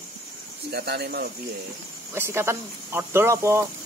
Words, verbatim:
Sikatane mau piye? Wis sikatan odol apa